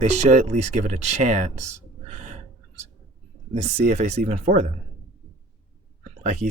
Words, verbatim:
they should at least give it a chance to see if it's even for them. Like he